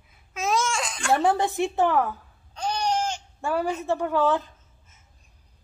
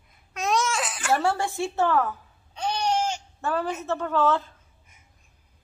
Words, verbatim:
Dame un besito. Dame un besito, por favor.